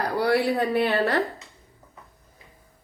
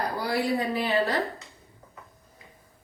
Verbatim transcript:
Oil തന്നെയാണ്.